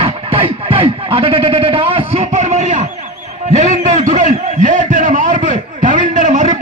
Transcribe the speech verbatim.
super மாரியா எழுந்தல் துகள் ஏற்றன மார்பு கவிழ்ந்தன மறுப்பு